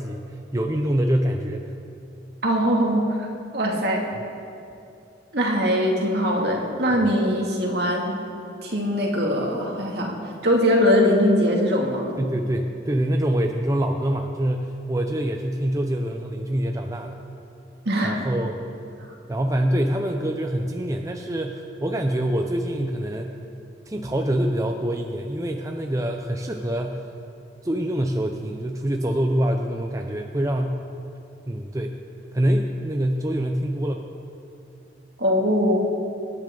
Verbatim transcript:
有运动的这个感觉。哦，哇塞，那还挺好的。那你喜欢听那个，我想想，周杰伦、林俊杰这种吗？对对对对对，那种我也听，这种老歌嘛，就是我这个也是听周杰伦和林俊杰长大的。然后，然后反正对他们的歌就是很经典，但是我感觉我最近可能听陶喆的比较多一点，因为他那个很适合做运动的时候听，就出去走走路啊，就那种感觉会让，嗯，对，可能那个周杰伦听多了。哦，